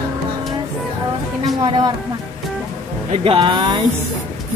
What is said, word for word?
Kita mau ada warna. Hey guys.